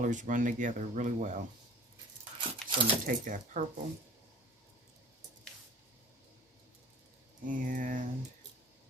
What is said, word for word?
colors run together really well. So I'm going to take that purple and